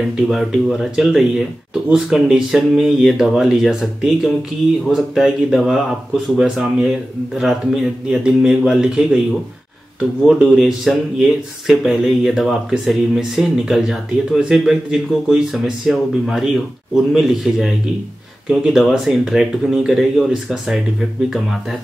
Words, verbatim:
Antibiotic वगैरह चल रही है तो उस कंडीशन में ये दवा ली जा सकती है, क्योंकि हो सकता है कि दवा आपको सुबह शाम या रात में या दिन में एक बार लिखी गई हो तो वो ड्यूरेशन ये से पहले ये दवा आपके शरीर में से निकल जाती है। तो ऐसे व्यक्ति जिनको कोई समस्या हो, बीमारी हो, उनमें लिखी जाएगी, क्योंकि दवा से इंटरेक्ट भी नहीं करेगी और इसका साइड इफेक्ट भी कम आता है।